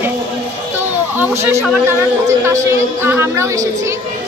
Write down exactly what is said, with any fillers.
তো অবশ্যই সবার দাঁড়ানো উচিত পাশে, আমরাও এসেছি।